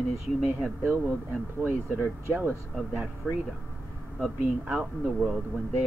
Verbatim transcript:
is you may have ill-willed employees that are jealous of that freedom of being out in the world when they